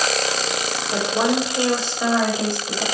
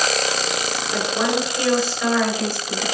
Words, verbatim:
But one pale star against the